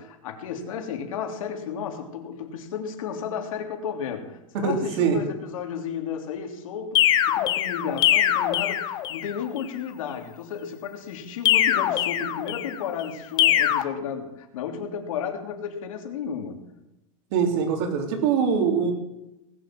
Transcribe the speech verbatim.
A questão é assim, que aquela série assim, nossa, tô, tô precisando descansar da série que eu tô vendo. Você vai assistir dois episódiozinhos dessa aí, solto, não tem ligação, não tem nada, não tem nem continuidade. Então você, você pode assistir um episódio solto na primeira temporada, assistir um episódio na, na última temporada que não vai fazer diferença nenhuma. Sim, sim, com certeza. Tipo o,